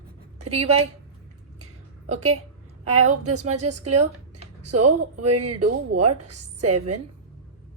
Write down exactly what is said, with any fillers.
three y. Okay, I hope this much is clear. So we'll do what? seven